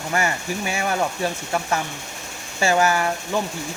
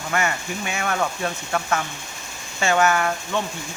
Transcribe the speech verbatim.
พม่าถึงแม้ว่ารอบเครื่องสิต่ำๆแต่ว่าล่มที่